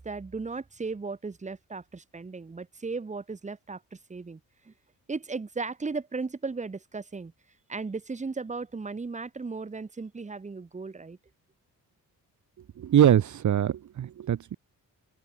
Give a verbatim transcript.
that do not save what is left after spending, but save what is left after saving. It's exactly the principle we are discussing, and decisions about money matter more than simply having a goal, right? Yes, uh, that's